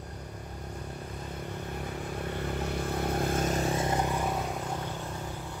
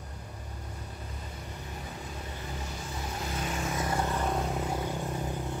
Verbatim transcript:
(no speech)